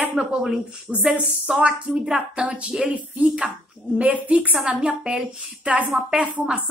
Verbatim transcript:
meu povo lindo, usei só aqui o hidratante, ele fica, me fixa na minha pele, traz uma perfumação